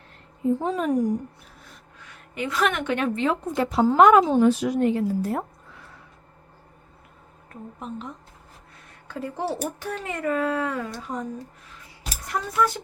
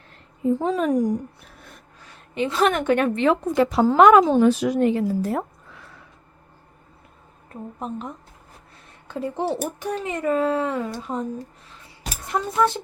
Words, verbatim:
이거는 이거는 그냥 미역국에 밥 말아먹는 수준이겠는데요? 오반가? 그리고 오트밀을 한 삼, 사십